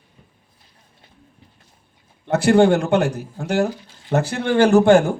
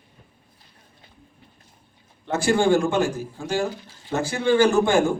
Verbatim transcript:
లక్ష ఇరవై వేల రూపాయలు అవుతాయి, అంతే కదా. లక్ష ఇరవై వేల రూపాయలు